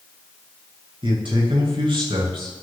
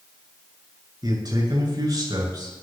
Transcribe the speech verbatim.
He had taken a few steps